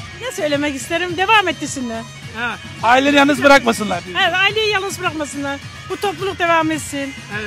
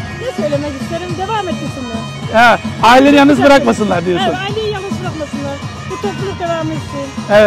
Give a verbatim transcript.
Ne söylemek isterim? Devam ettirsinler. He, aileyi yalnız bırakmasınlar diyorsun. Evet, aileyi yalnız bırakmasınlar. Bu topluluk devam etsin. Evet.